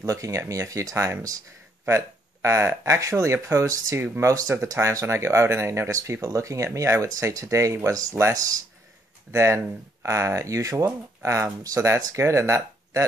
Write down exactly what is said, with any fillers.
looking at me a few times. But uh, actually, opposed to most of the times when I go out and I notice people looking at me, I would say today was less than uh, usual. Um, so that's good, and that